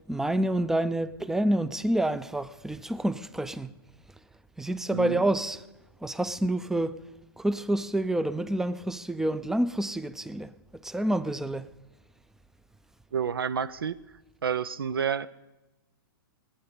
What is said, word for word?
meine und deine Pläne und Ziele einfach für die Zukunft sprechen. Wie sieht es da bei dir aus? Was hast denn du für kurzfristige oder mittellangfristige und langfristige Ziele? Erzähl mal ein bisschen. So, hi Maxi. Das ist ein sehr